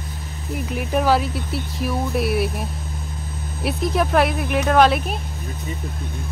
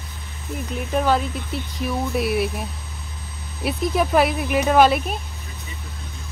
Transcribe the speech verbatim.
ये ग्लिटर वाली कितनी क्यूट है, ये देखें। इसकी क्या प्राइस है ग्लिटर वाले की?